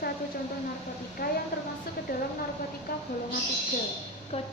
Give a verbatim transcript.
Satu contoh narkotika yang termasuk ke dalam narkotika golongan tiga.